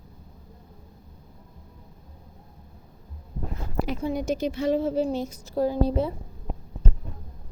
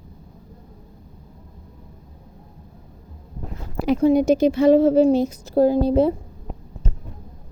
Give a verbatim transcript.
এখন এটাকে ভালোভাবে মিক্সড করে নেবে।